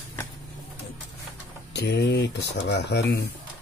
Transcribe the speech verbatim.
Oke, kesalahan